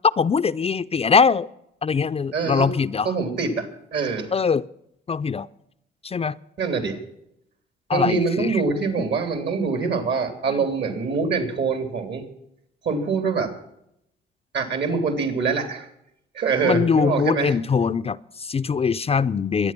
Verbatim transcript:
ก็ผมพูดอย่างนี้เตี๋ยได้อะไรเงี้ยเนี่ยเออเราเราผิดเหรอก็ผมติดอ่ะเออเออเราผิดเหรอใช่ไหมนั่นน่ะดิอะไรบางทีมันคือต้องดูที่ผมว่ามันต้องดูที่แบบว่าอารมณ์เหมือน มูด แอนด์ โทน ของคนพูดว่าแบบอ่ะอันนี้มึงกวนตีนกูแล้วแหละเออมันดู นึกออกใช่ มูด ไหม แอนด์ โทน กับ ซิทูเอชัน เบส